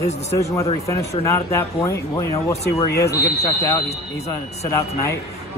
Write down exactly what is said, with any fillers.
His decision whether he finished or not at that point, well, you know, we'll see where he is. We'll get him checked out. He's, he's going to sit out tonight.